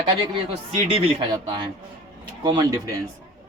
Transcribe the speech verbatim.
कभी कभी इसको सी डी भी लिखा जाता है, कॉमन डिफरेंस।